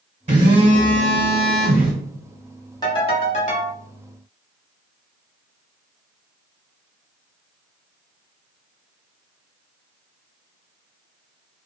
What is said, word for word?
(no speech)